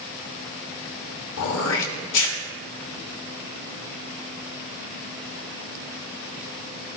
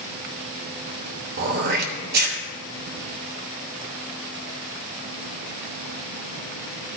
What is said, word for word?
(no speech)